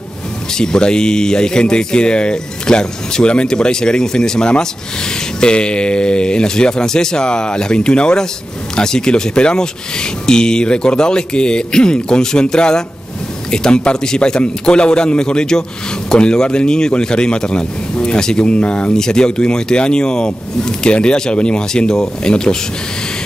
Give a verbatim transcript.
Sí, por ahí hay gente que quiere, claro, seguramente por ahí se agrega un fin de semana más eh, en la Sociedad Francesa a las veintiuna horas, así que los esperamos y recordarles que con su entrada están participando, están colaborando, mejor dicho, con el Hogar del Niño y con el Jardín Maternal. Así que una iniciativa que tuvimos este año, que en realidad ya lo venimos haciendo en otros